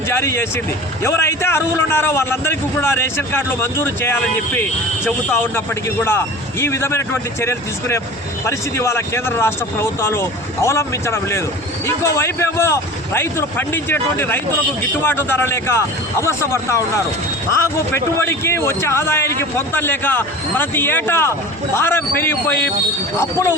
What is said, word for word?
జారీ చేసింది. ఎవరైతే అర్హులు ఉన్నారో వాళ్ళందరికీ కూడా రేషన్ కార్డులు మంజూరు చేయాలని చెప్పి చెబుతా ఉన్నప్పటికీ కూడా ఈ విధమైనటువంటి చర్యలు తీసుకునే పరిస్థితి వాళ్ళ కేంద్ర రాష్ట్ర ప్రభుత్వాలు అవలంబించడం లేదు. ఇంకోవైపేమో రైతులు పండించినటువంటి రైతులకు గిట్టుబాటు ధర లేక అవస్థపడతా ఉన్నారు. మాకు పెట్టుబడికి వచ్చే ఆదాయానికి పొంతం లేక ప్రతి ఏటా భారం పెరిగిపోయి అప్పులు